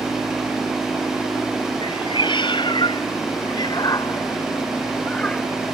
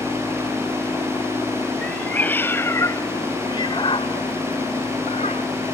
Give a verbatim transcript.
(no speech)